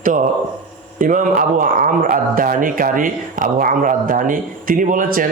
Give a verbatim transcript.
তো ইমাম আবু আমর আদ-দানি কারি আবু আমর আদ-দানি তিনি বলেছেন